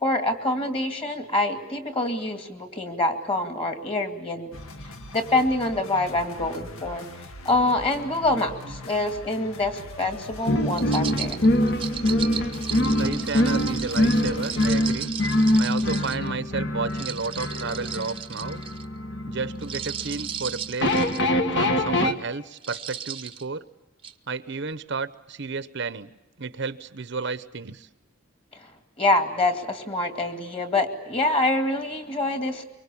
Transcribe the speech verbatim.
For accommodation, I typically use booking dot com or Airbnb, depending on the vibe I'm going for. Uh, and Google Maps is indispensable once I'm there. Space Scanner is a lifesaver, I agree. I also find myself watching a lot of travel blogs now just to get a feel for a place from someone else's perspective before I even start serious planning. It helps visualize things. Yeah, that's a smart idea. But yeah, I really enjoy this